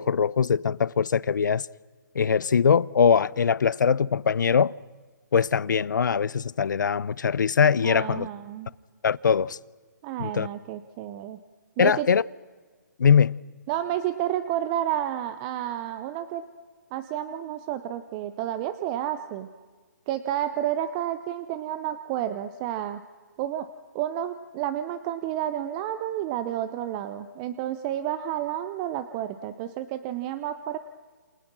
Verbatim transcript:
ojos rojos de tanta fuerza que habías ejercido, o a el aplastar a tu compañero, pues también, ¿no? A veces hasta le daba mucha risa y era cuando Ajá. todos. Ay, Enton no, qué chévere. Me era hici era dime. No, me hiciste recordar a a uno que hacíamos nosotros, que todavía se hace, que cada pero era cada quien tenía una cuerda, o sea, hubo uno la misma cantidad de un lado y la de otro lado. Entonces iba jalando la cuerda. Entonces el que tenía más fuerza